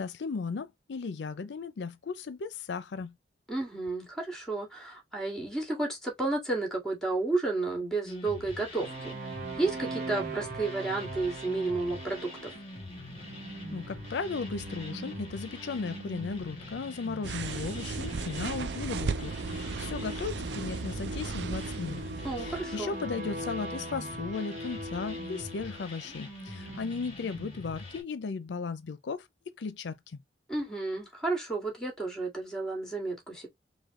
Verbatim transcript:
с лимоном или ягодами для вкуса без сахара. Мгм. Хорошо. А если хочется полноценный какой-то ужин, э, без долгой готовки, есть какие-то простые варианты из минимума продуктов? Ну, как правило, быстрый ужин– это запеченная куриная грудка, замороженные овощи, цена или бекон. Все готовится примерно за десять-двадцать минут. О, Еще хорошо. подойдет салат из фасоли, тунца и свежих овощей. Они не требуют варки и дают баланс белков и клетчатки. Мгм. Хорошо, вот я тоже это взяла на заметку себе.